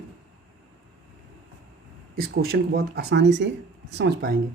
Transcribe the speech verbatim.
इस क्वेश्चन को बहुत आसानी से समझ पाएंगे।